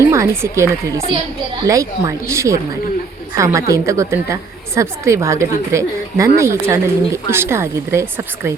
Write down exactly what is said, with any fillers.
ನಿಮ್ಮ ಅನಿಸಿಕೆಯನ್ನು ತಿಳಿಸಿ, ಲೈಕ್ ಮಾಡಿ, ಶೇರ್ ಮಾಡಿ. ಹಾಂ, ಮತ್ತೆ ಎಂತ ಗೊತ್ತುಂಟಾ, ಸಬ್ಸ್ಕ್ರೈಬ್ ಆಗದಿದ್ದರೆ ನನ್ನ ಈ ಚಾನಲ್ ನಿಮಗೆ ಇಷ್ಟ ಆಗಿದ್ದರೆ ಸಬ್ಸ್ಕ್ರೈಬ್